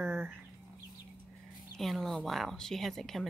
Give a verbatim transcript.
her in a little while. She hasn't come